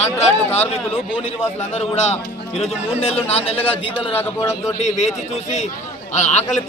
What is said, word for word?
contract కార్మికులు భూ నిర్వాసులందరూ కూడా ఈరోజు మూడు నెలలు నాలుగు నెలలుగా జీతాలు రాకపోవడంతో వేచి చూసి ఆకలి